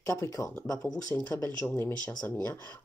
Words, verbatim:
Capricorne, bah pour vous c'est une très belle journée mes chers amis. Hein.